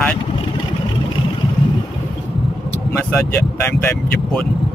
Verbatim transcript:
អាច massage តាមតាមជប៉ុន